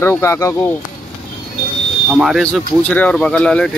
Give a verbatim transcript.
काका को हमारे से पूछ रहे और बगल वाले